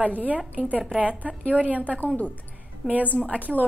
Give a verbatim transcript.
avalia, interpreta e orienta a conduta, mesmo a quilômetros